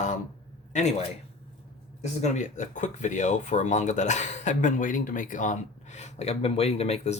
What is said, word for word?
Um, anyway, this is going to be a quick video for a manga that I've been waiting to make on, like I've been waiting to make this